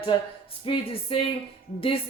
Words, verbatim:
Uh, Spirit is saying this